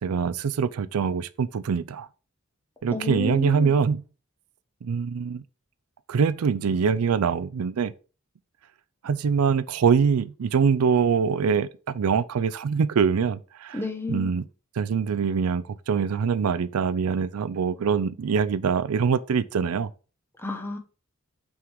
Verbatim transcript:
제가 스스로 결정하고 싶은 부분이다." 이렇게 오. 이야기하면 음 그래도 인제 이야기가 나오는데 하지만 거의 이 정도에 딱 명확하게 선을 그으면 네. 음 자신들이 그냥 걱정해서 하는 말이다. 미안해서 뭐 그런 이야기다. 이런 것들이 있잖아요. 아.